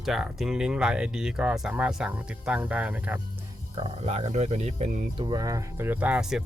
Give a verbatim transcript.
จะทิ้งลิงก์ ไลน์ ไอ ดี ก็สามารถสั่งติดตั้งได้นะครับก็ลากันด้วยตัวนี้เป็นตัว Toyota เซีย